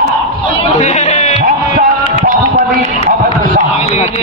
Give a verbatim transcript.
भक्ता बाहुबली अभद्र